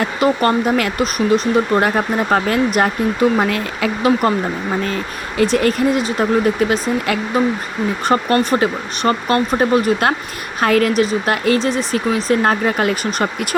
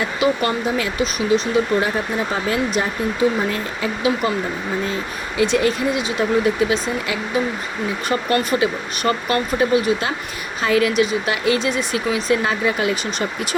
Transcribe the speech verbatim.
এত কম দামে এত সুন্দর সুন্দর প্রোডাক্ট আপনারা পাবেন, যা কিন্তু মানে একদম কম দামে। মানে এই যে এখানে যে জুতাগুলো দেখতে পাচ্ছেন একদম মানে সব কমফোর্টেবল, সব কমফোর্টেবল জুতা, হাই রেঞ্জের জুতা। এই যে যে সিকোয়েন্সের নাগরা কালেকশন সব কিছু